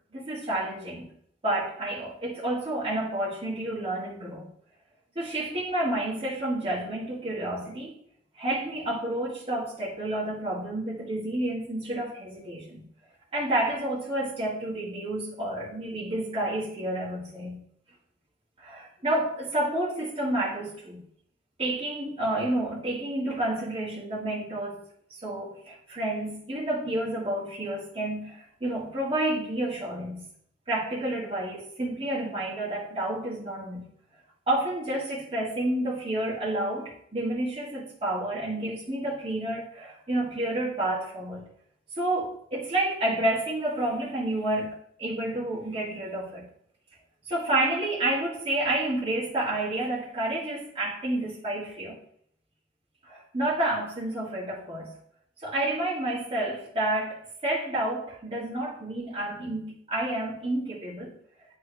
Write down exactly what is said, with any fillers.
This is challenging, but I, it's also an opportunity to learn and grow. So, shifting my mindset from judgment to curiosity helped me approach the obstacle or the problem with resilience instead of hesitation. And that is also a step to reduce or maybe disguise fear, I would say. Now, support system matters too. Taking, uh, you know, taking into consideration the mentors, so friends, even the peers about fears can, you know, provide reassurance, practical advice, simply a reminder that doubt is normal. Often, just expressing the fear aloud diminishes its power and gives me the clearer, you know, clearer path forward. So it's like addressing the problem and you are able to get rid of it. So finally, I would say I embrace the idea that courage is acting despite fear, not the absence of it, of course. So I remind myself that self doubt does not mean I'm in, I am incapable.